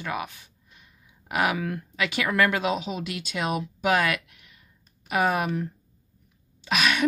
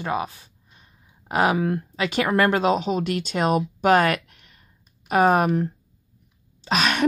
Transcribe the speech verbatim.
it off. Um, I can't remember the whole detail, but um, I'm